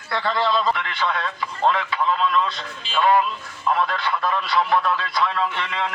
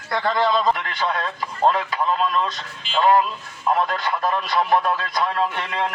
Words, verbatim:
এখানে আমার সাহেব অনেক ভালো মানুষ এবং আমাদের সাধারণ সম্পাদক এই ছয় নং ইউনিয়ন